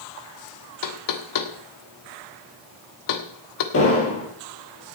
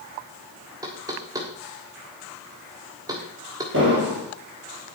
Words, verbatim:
(no speech)